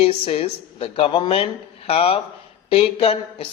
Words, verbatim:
says the government have taken a